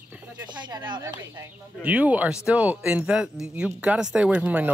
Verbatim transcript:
Just shut out everything. You are still in that. You got to stay away from my nose.